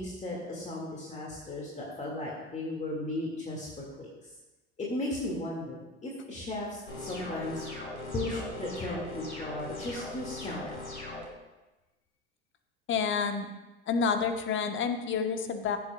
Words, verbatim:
Instead, the song disasters that felt like they were made just for clicks. It makes me wonder if chefs sometimes push the trend too far just to stand out. And another trend I'm curious about